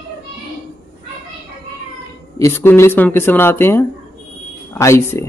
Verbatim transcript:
इसको इंग्लिश में हम किससे बनाते हैं? आई से।